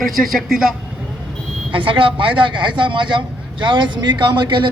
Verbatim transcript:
शक्तीला आणि सगळा फायदा घ्यायचा माझ्या ज्यावेळेस मी कामं केले